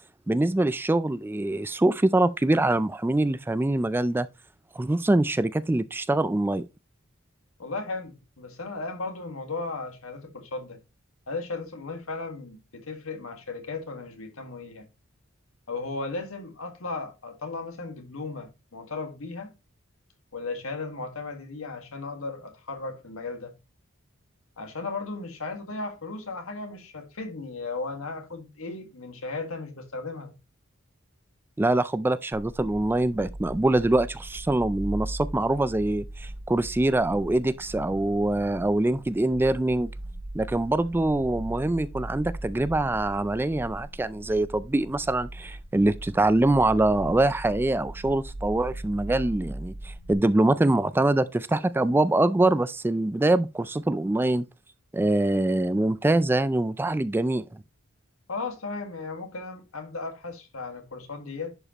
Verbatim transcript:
بالنسبة للشغل آآ السوق فيه طلب كبير على المحامين اللي فاهمين المجال ده، خصوصًا الشركات اللي بتشتغل أونلاين. والله حلو، بس أنا قلقان برضه من موضوع شهادات الكورسات ده، هل الشهادات الأونلاين فعلًا بتفرق مع الشركات والّا مش بيهتموا بيها؟ أو هو لازم أطلع أطلّع مثلًا دبلومة مُعترف بيها والّا الشهادة المعتمدة دي عشان أقدر أتحرّك في المجال ده؟ عشان أنا برضه مش عايز أضيّع فلوس على حاجة مش هتفيدني، هو أنا هاخد إيه من شهادة مش باستخدمها؟ لا، لا، خُد بالك شهادات الأونلاين بقت مقبولة دلوقتي خصوصًا لو من منصات معروفة زي كورسيرا أو edX أو أو LinkedIn learning، لكن برضه مهم يكون عندك تجربة عملية معاك، يعني زي تطبيق مثلًا اللي بتتعلمه على قضايا حقيقية أو شغل تطوعي في المجال، يعني الدبلومات المعتمدة بتفتح لك أبواب أكبر، بس البداية بالكورسات الأونلاين آآ ممتازة يعني ومتاحة للجميع. خلاص تمام، يعني ممكن أن أبدأ أبحث عن الكورسات ديّة